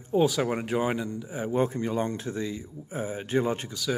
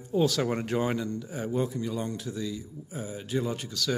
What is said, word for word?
Also want to join and uh, welcome you along to the uh, Geological Survey